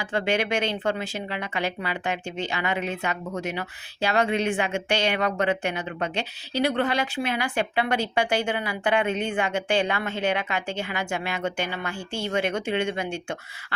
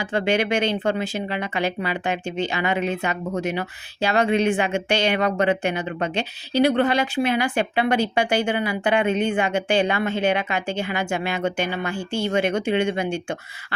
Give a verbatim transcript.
ಅಥವಾ ಬೇರೆ ಬೇರೆ ಇನ್ಫಾರ್ಮೇಷನ್ಗಳನ್ನ ಕಲೆಕ್ಟ್ ಮಾಡ್ತಾ ಇರ್ತೀವಿ. ಹಣ ರಿಲೀಸ್ ಆಗಬಹುದೇನೋ, ಯಾವಾಗ ರಿಲೀಸ್ ಆಗುತ್ತೆ, ಯಾವಾಗ ಬರುತ್ತೆ ಅನ್ನೋದ್ರ ಬಗ್ಗೆ. ಇನ್ನು ಗೃಹಲಕ್ಷ್ಮಿ ಹಣ ಸೆಪ್ಟೆಂಬರ್ ಇಪ್ಪತ್ತೈದರ ನಂತರ ರಿಲೀಸ್ ಆಗುತ್ತೆ, ಎಲ್ಲ ಮಹಿಳೆಯರ ಖಾತೆಗೆ ಹಣ ಜಮೆ ಆಗುತ್ತೆ ಅನ್ನೋ ಮಾಹಿತಿ ಈವರೆಗೂ ತಿಳಿದು ಬಂದಿತ್ತು.